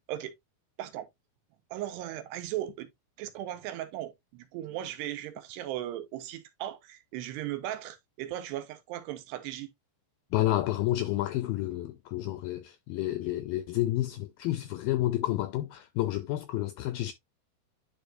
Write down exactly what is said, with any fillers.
OK, partant. Alors, heu, Aizo, heu, qu'est-ce qu'on va faire maintenant? Du coup, moi, je vais je vais partir, heu, au site A et je vais me battre et toi, tu vas faire quoi comme stratégie? Bah là, apparemment, j'ai remarqué que, le, que genre, euh, les, les, les ennemis sont tous vraiment des combattants. Donc, je pense que la stratégie